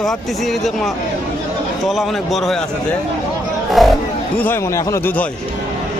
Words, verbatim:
ভাবতেছি তলা অনেক বড় হয়ে আছে, যে দুধ হয় মনে, এখনো দুধ হয়।